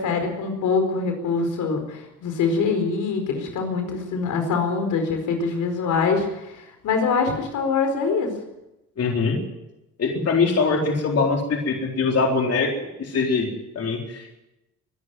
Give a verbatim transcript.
interfere com pouco recurso de C G I, critica muito esse, essa onda de efeitos visuais, mas eu acho que Star Wars é isso. Uhum. E pra mim, Star Wars tem que ser o balanço perfeito entre usar boneco e C G I. Pra mim,